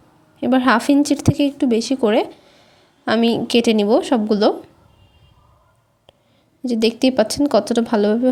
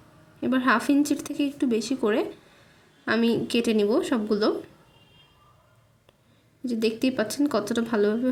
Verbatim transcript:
এবার হাফ ইঞ্চির থেকে একটু বেশি করে আমি কেটে নিব সবগুলো। যে দেখতেই পাচ্ছেন কতটা ভালোভাবে